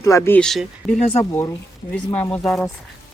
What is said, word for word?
більше. Біля забору. Візьмемо зараз